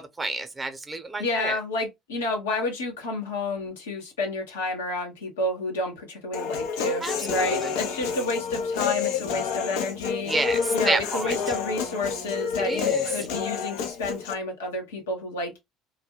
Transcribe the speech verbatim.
the plans, and I just leave it like that. Yeah, like, you know, why would you come home to spend your time around people who don't particularly like you, right? It's just a waste of time, it's a waste of energy. Yes, you know, that it's a part. waste of resources that It you could is. be using to spend time with other people who like